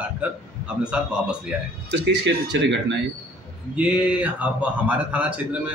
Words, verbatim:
कर अपने साथ वापस ले आए। तो किस क्षेत्र घटना है ये? अब हमारे थाना क्षेत्र में